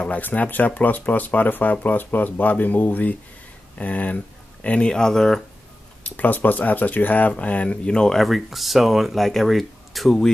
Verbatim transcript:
like Snapchat Plus Plus, Spotify Plus Plus, Bobby Movie, and any other Plus Plus apps that you have. And you know, every so like every two weeks